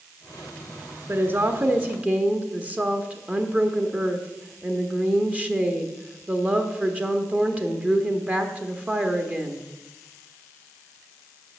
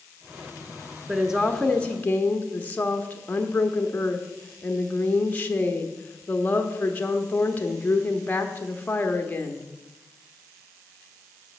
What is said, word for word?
But as often as he gained the soft, unbroken earth and the green shade, the love for John Thornton drew him back to the fire again.